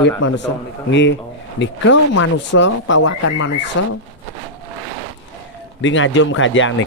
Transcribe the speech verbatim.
manusia. Nggih. Nikel manusia, pawakan manusia. Di ngajum kajang nih.